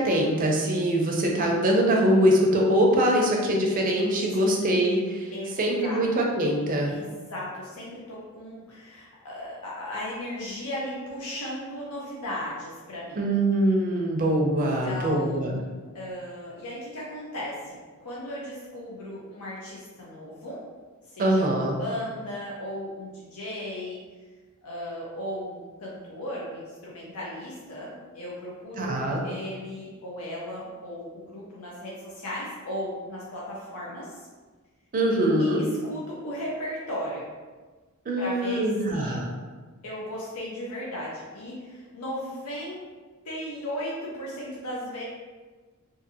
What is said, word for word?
Atenta, se você tá andando na rua, escutou: "Opa, isso aqui é diferente, gostei", sempre muito Exato, atenta. exato, eu sempre tô com a a energia ali puxando novidades pra mim. Hum, boa, Então, boa. hã, e aí que que acontece? Quando eu descubro um artista novo, seja uma Aham. banda ou um DJ, hã, ou um cantor, um instrumentalista, eu procuro Tá. ele ou ela ou o grupo nas redes sociais ou nas plataformas e Uhum. escuto o repertório, pra ver Hum, se tá. eu gostei de verdade. E noventa e oito por cento das ve